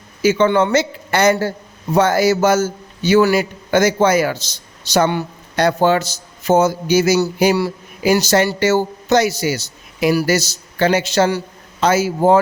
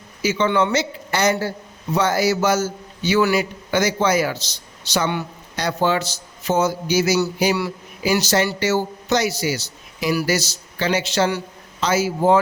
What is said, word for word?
economic and viable unit requires some efforts for giving him incentive prices. In this connection, I want